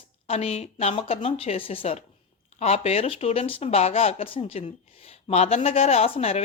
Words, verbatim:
అని నామకరణం చేసేశారు. ఆ పేరు స్టూడెంట్స్ని బాగా ఆకర్షించింది. మాదన్న గారి ఆశ నెరవేరింది.